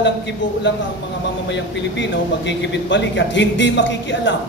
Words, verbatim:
Walang kibo lang ang mga mamamayang Pilipino magkikibit-balik at hindi makikialam